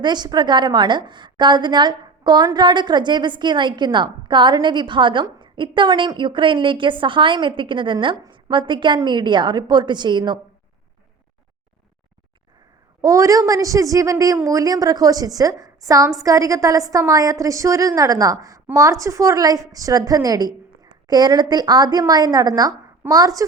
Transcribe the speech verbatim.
നിർദ്ദേശപ്രകാരമാണ് കർദിനാൾ കോൺറാഡ് ക്രജേവിസ്കി നയിക്കുന്ന കാരുണ്യ വിഭാഗം ഇത്തവണയും യുക്രൈനിലേക്ക് സഹായം എത്തിക്കുന്നതെന്ന് വത്തിക്കാൻ മീഡിയ റിപ്പോർട്ട് ചെയ്യുന്നു. ഓരോ മനുഷ്യജീവന്റെയും മൂല്യം പ്രഘോഷിച്ച് സാംസ്കാരിക തലസ്ഥമായ തൃശൂരിൽ നടന്ന മാർച്ച് ഫോർ ലൈഫ് ശ്രദ്ധ നേടി. കേരളത്തിൽ ആദ്യമായി നടന്ന മാർച്ച്